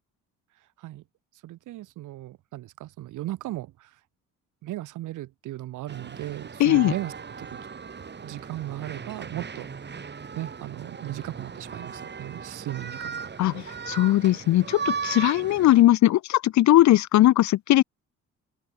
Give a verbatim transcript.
はい。それで、その、なんですか、その夜中も目が覚めるっていうのもあるので、えその目がえ。覚めてるじ時間があれば、もっとね、あの、短くなってしまいますよね、睡眠時間が。あ、そうですね。ちょっと辛い目がありますね。起きた時どうですか？なんかすっきり